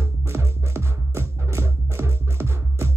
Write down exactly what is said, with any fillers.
(no speech)